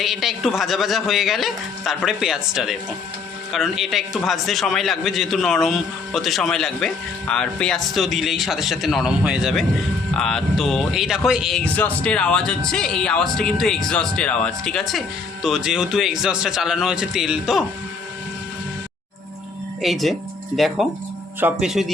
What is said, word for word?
এটা একটু ভাজা ভাজা হয়ে গেলে তারপরে পেঁয়াজটা দেব, কারণ এটা একটু ভাজতে সময় লাগবে, যেহেতু নরম হতে সময় লাগবে, আর পেঁয়াজ তো দিলেই সাথে সাথে নরম হয়ে যাবে। তো এই দেখো এক্সস্টের আওয়াজ হচ্ছে, এই আওয়াজটা কিন্তু এক্সস্টের আওয়াজ, ঠিক আছে? তো যেহেতু এক্সস্টটা চালানো হয়েছে তেল, তো এই যে দেখো সব কিছু